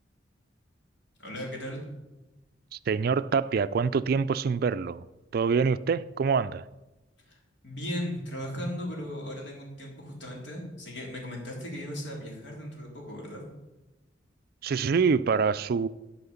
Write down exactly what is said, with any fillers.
Hola, ¿qué tal? Señor Tapia, ¿cuánto tiempo sin verlo? ¿Todo bien y usted? ¿Cómo anda? Bien, trabajando, pero ahora tengo un tiempo justamente. Así que me comentaste que ibas a viajar dentro de poco, ¿verdad? Sí, sí, sí, para su